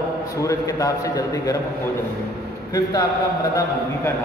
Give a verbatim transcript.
सूरज के ताप से जल्दी गर्म हो जाएंगे। फिफ्थ आपका मृदा भूमि का नाप।